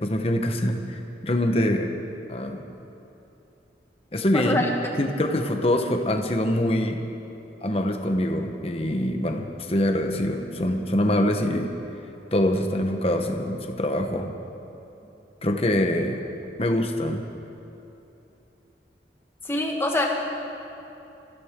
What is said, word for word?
Pues me fui a mi casa. Realmente ah, estoy Pues, o sea, bien. Sí, creo que fue- todos fue- han sido muy amables conmigo y bueno, estoy agradecido. Son, son amables y todos están enfocados en su trabajo. Creo que me gusta. sí, o sea,